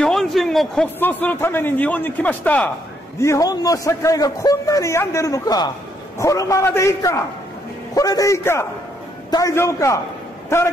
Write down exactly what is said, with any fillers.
日本人を国葬するために日本に来ました。日本の社会がこんなに病んでるのか。このままでいいか、これでいいか、大丈夫か。